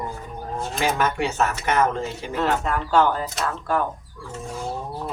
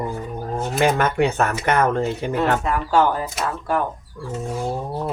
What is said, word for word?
โอ้แม่มักเนี่ยสามเก้าเลยใช่ไหมครับสามเก้าอะไรสามเก้าโอ้